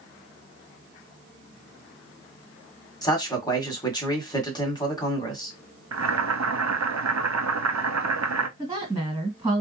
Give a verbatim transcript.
Such loquacious witchery fitted him for the Congress. For that matter,